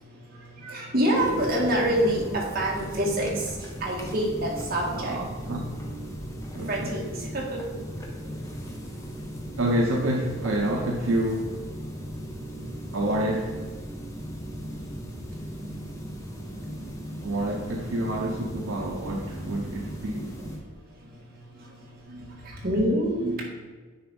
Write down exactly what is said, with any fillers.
Yeah, but I'm not really a fan of physics. I hate that subject. Fatigues. Okay, so if, you know, if you award it, award it, if you had a superpower, what would it be? Me?